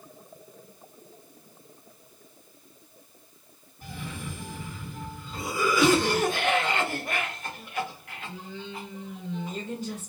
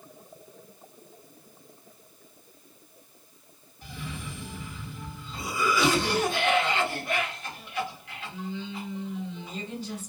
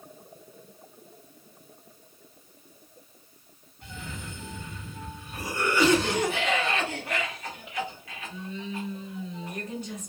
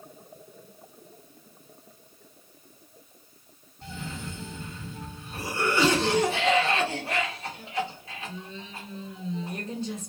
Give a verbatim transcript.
Mm, you can just